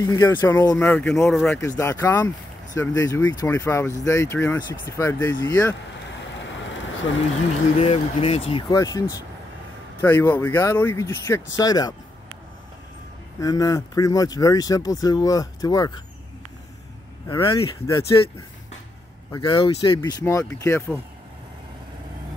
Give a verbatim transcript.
You can get us on all american auto records dot com. Seven days a week, twenty-four hours a day, three hundred sixty-five days a year. Somebody's usually there. We can answer your questions, tell you what we got, or you can just check the site out. And uh, pretty much very simple to uh, to work. Alrighty, that's it. Like I always say, be smart, be careful.